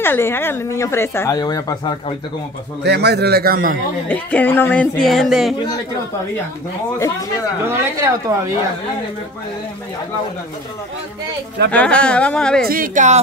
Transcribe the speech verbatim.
Hágale, hágale, niño fresa. Ah, yo voy a pasar ahorita como pasó la... Sí, maestro, le cama. Es que no me entiende. Yo no le creo todavía. No, siquiera. Yo no le creo todavía. Déjeme, pues, déjeme, aplaudan. Ajá, vamos a ver. Chicas.